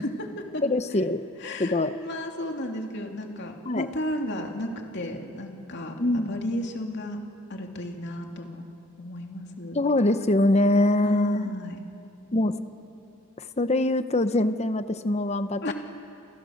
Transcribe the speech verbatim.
嬉しい。すごい。まあそうなんですけど、なんかはい。パターンがなくて、なんかバうん。リエーションがあるといいなとも思います。そうですよね。はーい。もう、それ言うと全然私もワンパターン